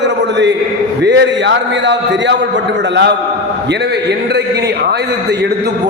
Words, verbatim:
பொழுது வேறு யார் மீதாவது தெரியாமல் பட்டுவிடலாம். எனவே இன்றைக்கு நீ ஆயுதத்தை எடுத்து